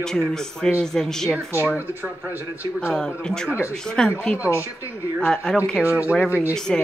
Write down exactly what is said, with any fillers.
to citizenship for uh, intruders, people. I, I don't care whatever you say.